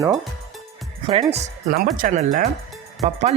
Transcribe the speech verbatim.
hello friends, நம்ம சேனலில் பப்பாளி